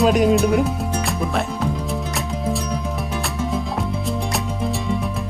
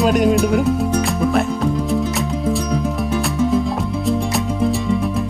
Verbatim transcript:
ഞാൻ വീണ്ടും വരും. Good bye.